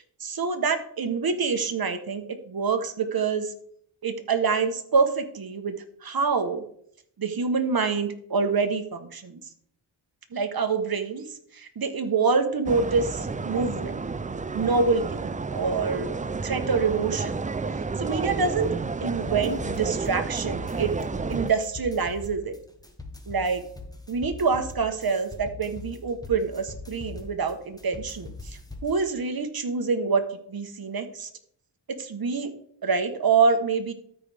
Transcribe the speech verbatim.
So that invitation, I think it works because it aligns perfectly with how the human mind already functions. Like our brains, they evolve to notice movement, novelty, or threat or emotion. So media doesn't invent distraction, it industrializes it. Like, we need to ask ourselves that when we open a screen without intention, who is really choosing what we see next? It's we, right? Or maybe